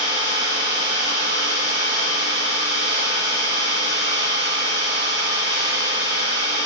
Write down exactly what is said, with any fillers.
(no speech)